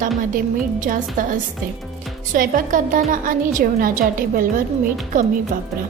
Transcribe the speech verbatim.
भातामध्ये मीठ जास्त असते. स्वयंपाक करताना आणि जेवणाच्या टेबलवर मीठ कमी वापरा.